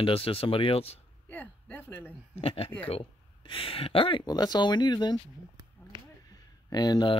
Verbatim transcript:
us to somebody else? Yeah, definitely. Yeah. Cool. All right. Well, that's all we needed then. Mm-hmm. All right. And uh,